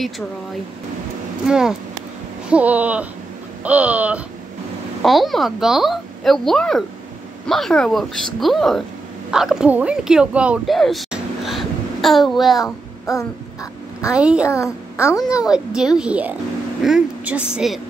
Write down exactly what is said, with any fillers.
Dry. Uh, uh, oh my god, it worked. My hair looks good. I can pull any kill go with this. Oh well, um, I uh, I don't know what to do here. Hmm, just sit.